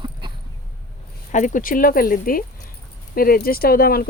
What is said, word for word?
అది కుర్చీల్లోకి వెళ్ళిద్ది. మీరు అడ్జస్ట్ అవుదాం అనుకో